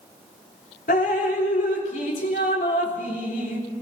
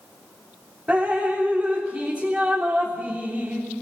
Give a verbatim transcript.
Elle qui tient ma vie